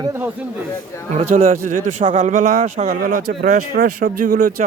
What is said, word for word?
আমরা চলে আসছি যেহেতু সকালবেলা সকালবেলা হচ্ছে ফ্রেশ ফ্রেশ সবজিগুলো হচ্ছে